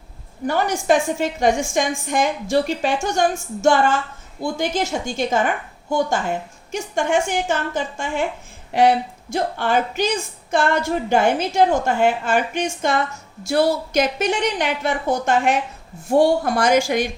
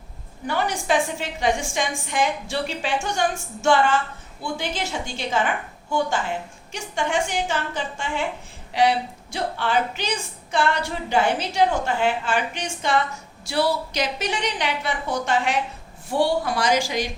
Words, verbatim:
Non specific resistance है जो कि पैथोजेंस द्वारा ऊतकीय क्षति के कारण होता है। किस तरह से ये काम करता है? जो आर्टरीज का जो डायमीटर होता है, आर्टरीज का जो कैपिलरी नेटवर्क होता है, वो हमारे शरीर